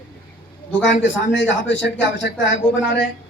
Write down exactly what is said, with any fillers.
दुकान के सामने जहाँ पे शेड की आवश्यकता है वो बना रहे हैं।